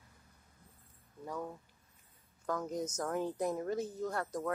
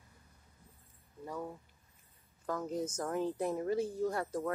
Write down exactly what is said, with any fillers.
no fungus or anything. Really, you have to worry